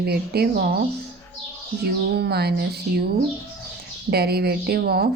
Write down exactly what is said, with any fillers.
derivative of u minus u, derivative of